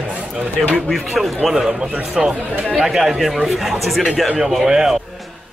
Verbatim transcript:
Okay, we, we've killed one of them, but there's still, that guy's getting revenge. He's gonna get me on my way out.